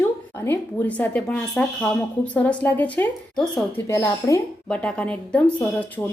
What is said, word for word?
અને પૂરી સાથે પણ આ શાક ખાવામાં ખૂબ સરસ લાગે છે। તો સૌથી પહેલા આપણે બટાકાને એકદમ સરસ છોલ